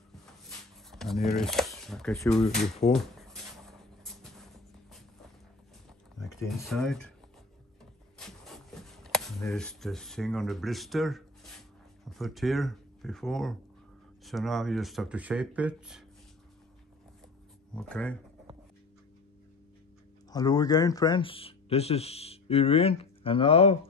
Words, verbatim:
And here is, like I showed you before, like the inside. And there's the thing on the blister I put here before. So now you just have to shape it. Okay. Hello again, friends. This is Irwin, and now